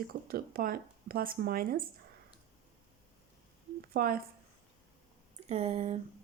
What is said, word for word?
equal to pi plus minus five uh,